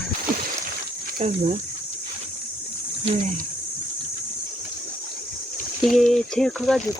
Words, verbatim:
잠깐만. 네. 이게 제일 커가지고